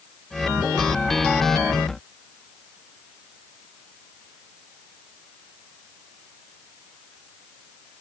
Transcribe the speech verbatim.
(no speech)